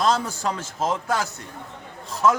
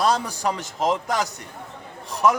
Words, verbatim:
आम समझौता से हल